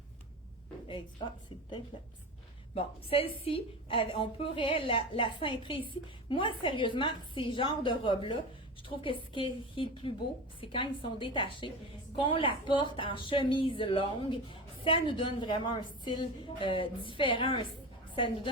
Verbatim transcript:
Et, ah, c'est peut-être la petite. Bon, celle-ci, on peut la, la cintrer ici. Moi, sérieusement, ces genres de robes-là, je trouve que ce qui est, qui est le plus beau, c'est quand ils sont détachés, qu'on la porte en chemise longue. Ça nous donne vraiment un style euh, différent. Ça nous donne